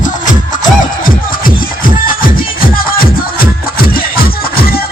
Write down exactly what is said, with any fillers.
(no speech)